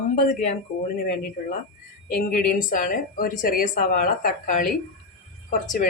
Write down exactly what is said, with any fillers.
അമ്പത് ഗ്രാം കൂണിന് വേണ്ടിയിട്ടുള്ള ഇൻഗ്രീഡിയൻസ് ആണ് ഒരു ചെറിയ സവാള, തക്കാളി, കുറച്ച്